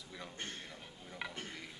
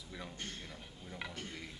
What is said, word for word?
We don't, you know, we don't want to be